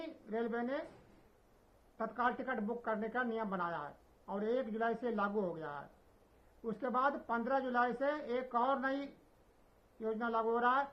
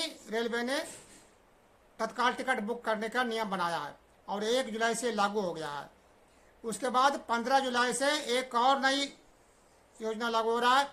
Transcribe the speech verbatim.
Railway ने तत्काल ticket book करने का नियम बनाया है और एक जुलाई से लागू हो गया है। उसके बाद पंद्रह जुलाई से एक और नई योजना लागू हो रहा है,